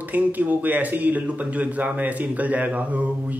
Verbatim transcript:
Think कि वो कोई ऐसे ही लल्लू पंजू एग्जाम है, ऐसे ही निकल जाएगा।